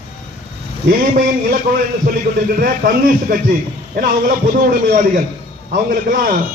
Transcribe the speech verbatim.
எளிமையின் இலக்கணம் என்று சொல்லிக் கொண்டிருக்கின்ற கம்யூனிஸ்ட் கட்சி, ஏன்னா அவங்க எல்லாம் பொது உடைமைவாதிகள், அவங்களுக்கெல்லாம்